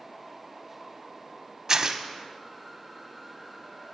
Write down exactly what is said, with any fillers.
(no speech)